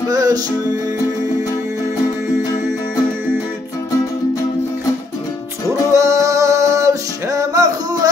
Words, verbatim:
بشوید